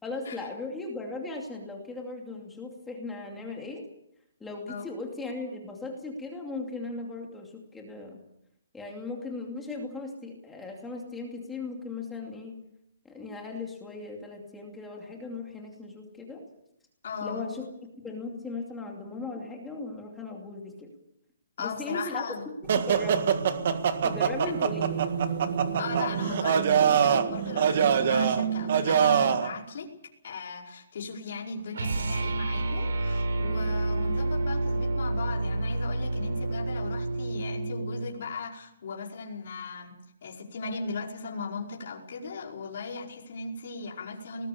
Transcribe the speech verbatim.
خلاص لا، روحي وجربي عشان لو كده برضو نشوف احنا هنعمل ايه. لو جيتي اه. وقلتي يعني اتبسطتي وكده، ممكن انا برضو اشوف كده. يعني ممكن مش هيبقوا خمس تي... آه، خمس ايام كتير، ممكن مثلا ايه يعني اقل شوية، تلات ايام كده ولا حاجة، نروح هناك نشوف كده. لو اه. هشوف بنوتي مثلا عند ماما ولا حاجة، ونروح انا وجوزي كده. اه بس انتي الاول بصراحة. تجربي، تجربي وتقولي اه لا انا هجرب، وممكن برضو لو اجا في اجا اجا اوبشن او كده اجا. ابعتلك آه تشوفي يعني الدنيا فيها ايه معاكم، و- ونظبط بقى تظبيط مع بعض. يعني انا عايزه اقول لك ان انت بجد لو رحتي انت وجوزك بقى، ومثلا آه، سبتي مريم دلوقتي مثلا مع مامتك او كده، والله هتحسي ان انت عملتي هاني